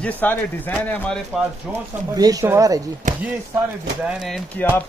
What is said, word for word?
ये सारे डिजाइन है हमारे पास, जो बेशुमार है जी। ये सारे डिजाइन है इनकी, आप